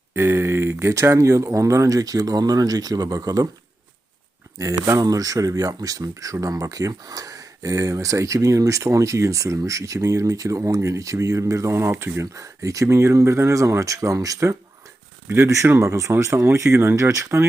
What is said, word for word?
Ee, geçen yıl, ondan önceki yıl, ondan önceki yıla bakalım. Ee, ben onları şöyle bir yapmıştım. Şuradan bakayım. Ee, mesela iki bin yirmi üçte on iki gün sürmüş. iki bin yirmi ikide on gün. iki bin yirmi birde on altı gün. E, iki bin yirmi birde ne zaman açıklanmıştı? Bir de düşünün bakın. Sonuçta on iki gün önce açıklanıyor.